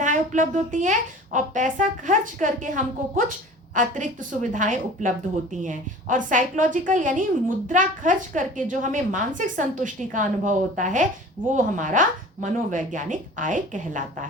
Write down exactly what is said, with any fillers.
सुविधाएं उपलब्ध होती हैं और पैसा खर्च करके हमको कुछ अतिरिक्त सुविधाएं उपलब्ध होती हैं। और साइकोलॉजिकल यानी मुद्रा खर्च करके जो हमें मानसिक संतुष्टि का अनुभव होता है वो हमारा मनोवैज्ञानिक आय कहलाता